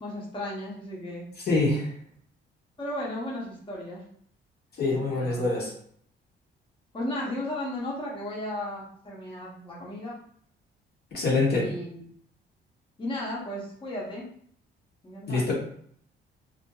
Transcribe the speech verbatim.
más extrañas, así que... Pero bueno, buenas historias. Sí, muy buenas historias. Pues nada, seguimos hablando en otra, que voy a terminar la comida. Excelente. Y, y nada, pues cuídate. Listo.